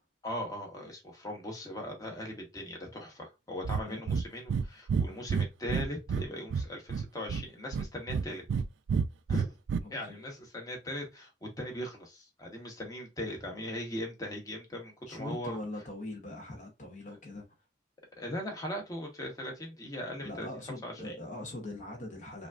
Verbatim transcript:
آه، آه، آه، اسمه from بُص بقى ده قالب الدنيا، ده تحفة، هو اتعمل منّه موسمين والموسم التالت هيبقى يوم س ألفين ستة وعشرين الناس مستنية التالت. يعني أوكي. الناس مستنية التالت والتاني بيخلص، قاعدين مستنيين التالت، عمالين هييجي إمتى، هييجي إمتى، من كتر ما شورت هو. ولا طويل بقى، حلقات طويلة وكده؟ لا، لأ، حلقاته ت تلاتين دقيقة، أقل من لا تلاتين، خمسة اقصد وعشرين. اقصد العدد الحلقات